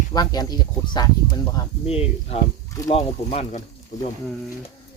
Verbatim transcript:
วางแผนที่จะขุดสระอีกมันบ่ครับมีถามลูกน้องของผมมั่นกันผมยอม